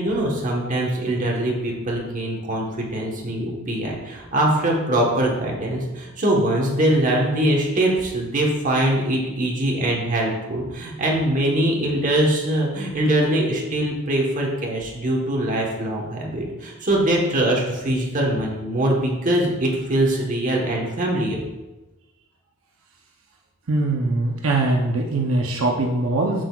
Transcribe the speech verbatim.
You know, sometimes elderly people gain confidence in U P I after proper guidance. So once they learn the steps, they find it easy and helpful. And many elders, uh, elderly still prefer cash due to lifelong habit. So they trust physical money more because it feels real and familiar. Hmm. And in uh, shopping malls,